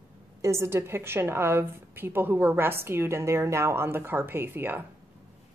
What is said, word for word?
is a depiction of people who were rescued and they're now on the Carpathia.